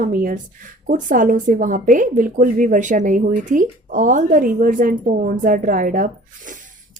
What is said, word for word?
Years, कुछ सालों से वहाँ पे बिल्कुल भी वर्षा नहीं हुई थी। All the reverse and Pond's are dried up